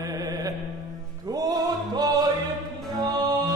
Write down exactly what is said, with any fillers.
tutto il